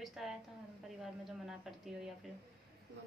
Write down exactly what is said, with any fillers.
रिश्ता आया था परिवार में जो मना करती हो या फिर